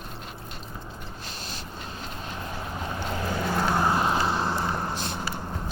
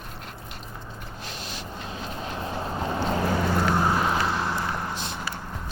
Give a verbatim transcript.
(no speech)